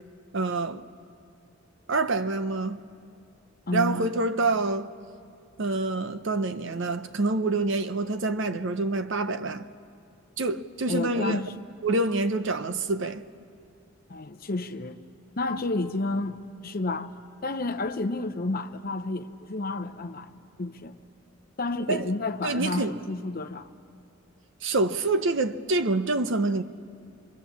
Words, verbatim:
呃，二百万吗？然后回头嗯，到，呃，到哪年呢？可能五六年以后，他再卖的时候就卖八百万，就就哎呦，相当于那是五六年就涨了四倍。哎呀，确实，那这已经是吧？但是而且那个时候买的话，他也不是用二百万买的，是不是？当时北京贷对你款的话，首付肯付多少？首付这个这种政策嘛，